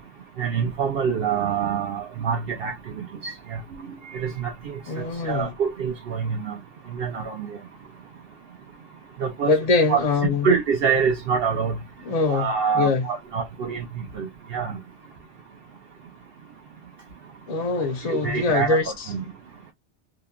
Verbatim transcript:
and informal uh, market activities. Yeah, there is nothing such uh, Mm. good things going in, uh, in and around there. The first But then, for um, simple desire is not allowed oh, uh, yeah. for North Korean people. Yeah, I Oh, feel so very yeah, bad about there's them.